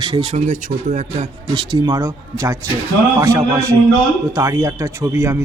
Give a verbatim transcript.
সেই সঙ্গে ছোট একটা স্টিমারও যাচ্ছে পাশাপাশি, তো তারই একটা ছবি আমি